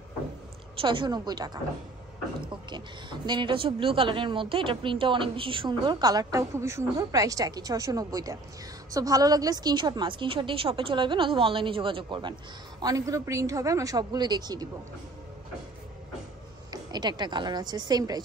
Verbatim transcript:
ছয়শো নব্বই টাকা। ওকে, দেন এটা হচ্ছে ব্লু কালারের মধ্যে, এটা প্রিন্টটাও অনেক বেশি সুন্দর, কালারটাও খুবই সুন্দর, প্রাইসটা একই ছয়শো নব্বইটা। সো ভালো লাগলে স্ক্রিনশট মাস স্ক্রিনশট দিয়ে শপে চলে আসবেন অথবা অনলাইনে যোগাযোগ করবেন। অনেকগুলো প্রিন্ট হবে, আমরা সবগুলো দেখিয়ে দিব। এটা একটা কালার আছে, সেম প্রাইস